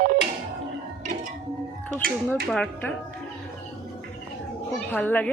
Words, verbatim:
খুব সুন্দর পার্কটা, খুব ভালো লাগে।